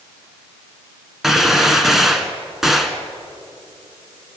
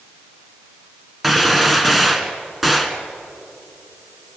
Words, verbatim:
(no speech)